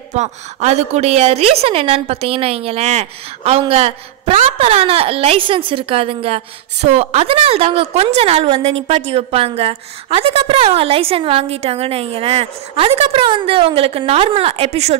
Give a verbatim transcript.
இருப்பான். அதுக்குடைய ரீசன் என்னன்னு பார்த்தீங்கன்னா வைங்களேன், அவங்க ப்ராப்பரான லைசன்ஸ் இருக்காதுங்க. ஸோ அதனால தாங்க கொஞ்ச நாள் வந்து நிப்பாட்டி வைப்பாங்க. அதுக்கப்புறம் அவங்க லைசன்ஸ் வாங்கிட்டாங்கன்னு வைங்களேன், அதுக்கப்புறம் வந்து உங்களுக்கு நார்மலாக எபிசோட்